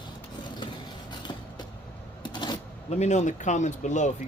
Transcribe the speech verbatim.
Let me know in the comments below if you